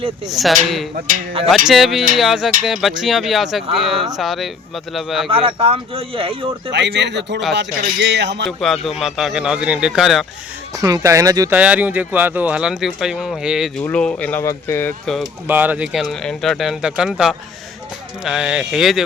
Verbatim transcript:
सही बच्चे भी आ सकते हैं, बच्चियां भी आ सकती हैं, सारे मतलब है हमारा काम जो ये है ही औरतें भाई मेरे से थोड़ा बात करो। ये हमारा तो माता के नाज़रीन देखा रहा त हिन जूं तयारियूं जेको आहे तो हलन थी पयूं। हे झूलो इन वक़्तु तो ॿार जेके एंटरटेन त कनि था ऐं हे